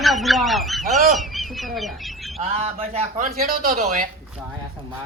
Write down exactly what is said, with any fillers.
ના ભૂલા હા શું કરવા રહ્યા આ બસ આ કોણ છેડો તો તો હે તો આયા